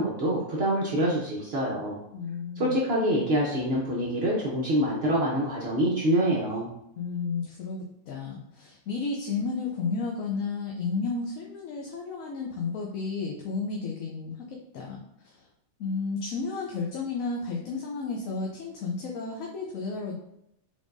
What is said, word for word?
것도 부담을 줄여줄 수 있어요. 음. 솔직하게 얘기할 수 있는 분위기를 조금씩 만들어가는 과정이 중요해요. 음, 그러겠다. 미리 질문을 공유하거나 익명 설문을 활용하는 방법이 도움이 되긴 하겠다. 음, 중요한 결정이나 갈등 상황에서 팀 전체가 합의에 도달할